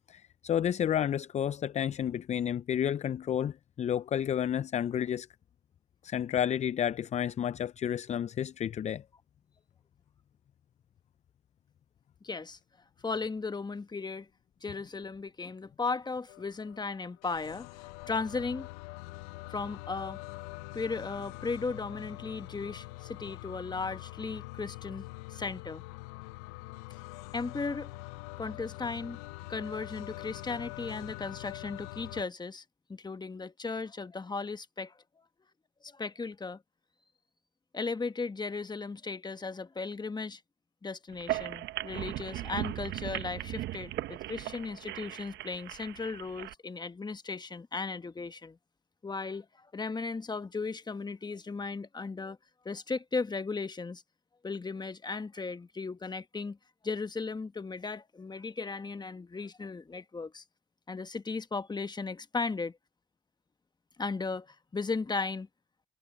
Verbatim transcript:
So, this era underscores the tension between imperial control, local governance, and religious centrality that defines much of Jerusalem's history today. Yes, following the Roman period, Jerusalem became the part of Byzantine Empire, transitioning from a pre- uh, predominantly Jewish city to a largely Christian center. Emperor Constantine conversion to Christianity and the construction to key churches, including the Church of the Holy Spect- Sepulchre, elevated Jerusalem's status as a pilgrimage destination. Religious and cultural life shifted, with Christian institutions playing central roles in administration and education, while remnants of Jewish communities remained under restrictive regulations. Pilgrimage and trade grew, connecting Jerusalem to Meda- Mediterranean and regional networks, and the city's population expanded under Byzantine